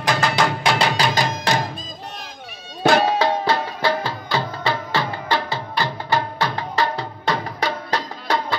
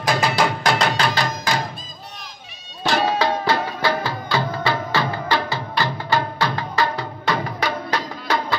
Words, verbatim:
(no speech)